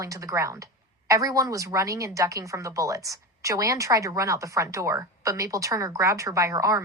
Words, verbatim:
to the ground. Everyone was running and ducking from the bullets. Joanne tried to run out the front door, but Maple Turner grabbed her by her arm